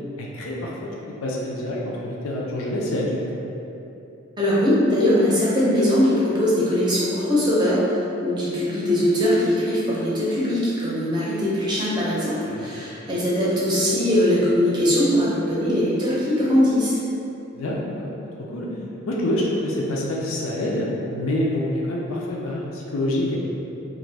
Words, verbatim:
Elle crée parfois du coup une passerelle directe entre littérature jeunesse et adulte? Alors oui, d'ailleurs, on a certaines maisons qui proposent des collections crossover ou qui publient des auteurs qui écrivent pour les deux publics, comme euh, Marie Desplechin par exemple. Ouais. Elles adaptent aussi euh, la communication pour accompagner les lecteurs qui grandissent. D'accord, trop cool. Moi, je trouvais je trouve que ces passerelles, ça aide, mais bon, il y a quand même parfois une barrière psychologique